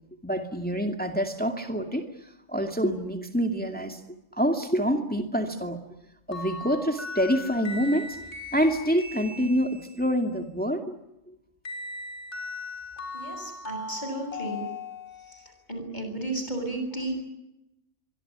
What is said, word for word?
But hearing others talk about it also makes me realize how strong peoples are. We go through terrifying moments and still continue exploring the world. Yes, absolutely. And every story te-